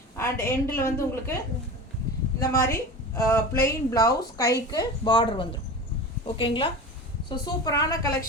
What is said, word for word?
And எண்டில் வந்து உங்களுக்கு இந்த மாதிரி பிளெயின் ப்ளவுஸ், கைக்கு பார்டர் வந்துடும். ஓகேங்களா? ஸோ சூப்பரான கலெக்ஷன்.